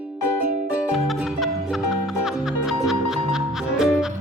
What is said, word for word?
(no speech)